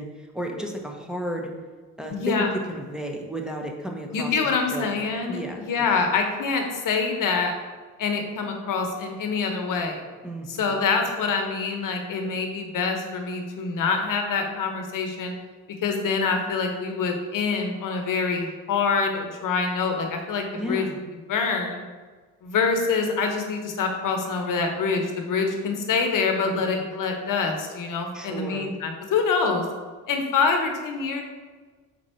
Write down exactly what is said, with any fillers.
or just like a hard, uh, thing to Yeah. convey without it coming You across get what as I'm irrelevant. saying? Yeah, Yeah, mhm. I can't say that and it come across in any other way. So Mhm. that's what I mean, like, it may be best for me to not have that conversation because then I feel like we would end on a very hard, dry note, like, I feel like the bridge Yeah. would be burned versus I just need to stop crossing over that bridge. The bridge can stay there, but let it collect dust, you know, in the Sure. meantime, 'cause who knows? In five or ten year